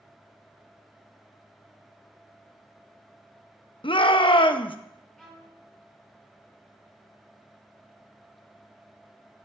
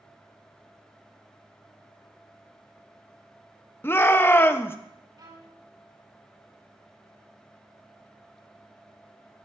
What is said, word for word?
Loose!